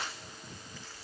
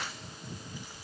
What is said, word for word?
(no speech)